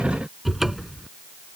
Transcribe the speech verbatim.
(no speech)